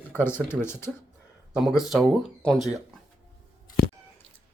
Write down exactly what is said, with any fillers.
കറിച്ചട്ടി വെച്ചിട്ട് നമുക്ക് stove on ചെയ്യാം.